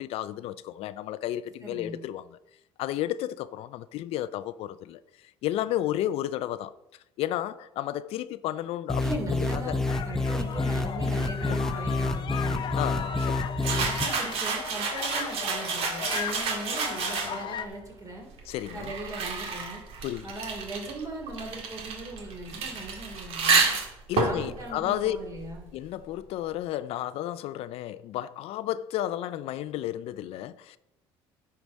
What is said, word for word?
Complete ஆகுதுன்னு வச்சுக்கோங்களேன். நம்மள கயிறு கட்டி மேல சரிங்க. எடுத்துருவாங்க. அத எடுத்ததுக்கப்புறம் நம்ம திரும்பி அத தவ்வ போறதில்ல. எல்லாமே ஒரே ஒரு தடவ தான். ஏன்னா, நம்ம அத திருப்பி பண்ணணும் இல்ல அப்படின்றதுக்காக நெறைய கற்பனைகள் வந்து நெறைய பேர் பண்ணியிருப்பாங்க. ஆ. ஆனா, இதுக்கு வந்து கற்பனை தான் நான் தேவைப்படுது. ஏன்னா வந்து நான் இவ்ளோ அழகா நெனச்சுக்கிறேன். சரிங்க. நான் வெளியில வந்துட்டேன். புரியுது. ஆனா நிஜமா இந்த மாதிரி போகும்போது உங்களுக்கு என்ன மனநிலை? இல்லங்க. அதுக்கான அதாவது தோணும் இல்லையா? என்ன பொறுத்தவர நான் அத தான் சொல்றேனே, ப ஆபத்து அதெல்லாம் எனக்கு மைண்ட்ல இருந்ததில்ல.